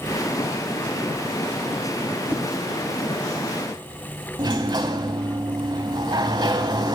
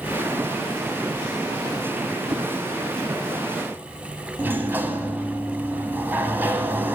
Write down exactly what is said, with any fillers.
(no speech)